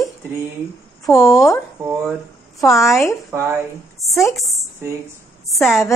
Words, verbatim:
three, four, four, five, five, six, six, seven.